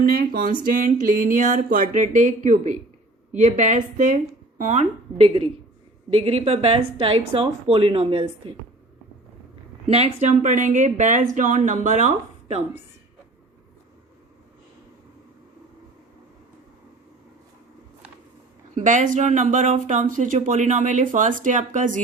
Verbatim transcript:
हमने constant, linear, quadratic, cubic ये base थे ऑन डिग्री डिग्री पर बेस्ड टाइप्स ऑफ पॉलिनोमियल्स थे। नेक्स्ट हम पढ़ेंगे based on number of terms. Based on number of terms में जो पॉलिनोमियल है फर्स्ट है आपका